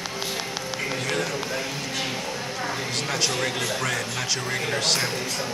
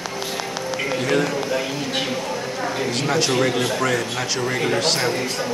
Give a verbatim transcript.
You hear that? It's not your regular bread, not your regular sandwich.